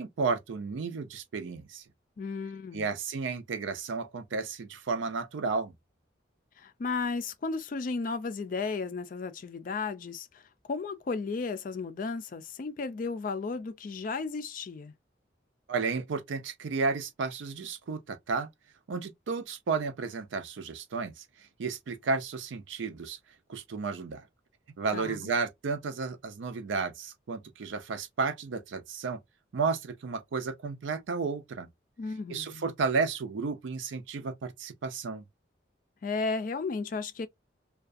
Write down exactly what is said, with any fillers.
importa o nível de experiência. E Hum. assim a integração acontece de forma natural. Mas quando surgem novas ideias nessas atividades, como acolher essas mudanças sem perder o valor do que já existia? Olha, é importante criar espaços de escuta, tá? Onde todos podem apresentar sugestões e explicar seus sentidos, costuma ajudar. Tá. Valorizar tanto as, as novidades quanto o que já faz parte da tradição mostra que uma coisa completa a outra. Isso Uhum. fortalece o grupo e incentiva a participação. É, realmente, eu acho que